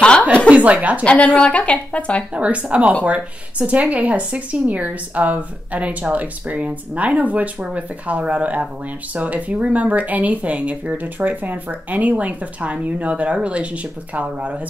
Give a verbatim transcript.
huh? He's like, gotcha. And then we're like, okay, that's fine. That works. I'm all cool. for it. So Tanguay has sixteen years of N H L experience, nine of which were with the Colorado Avalanche. So if you remember anything, if you're a Detroit fan for any length of time, you know that our relationship with Colorado has